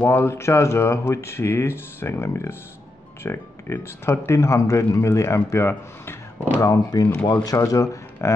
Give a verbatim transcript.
wall charger, which is, let me just check, it's thirteen hundred milliampere round pin wall charger.